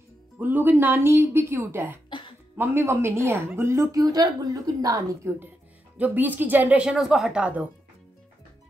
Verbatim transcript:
गुल्लू की नानी भी क्यूट है, मम्मी मम्मी नहीं है, गुल्लू क्यूट है, गुल्लू की नानी क्यूट है। जो बीच की जनरेशन है उसको हटा दो।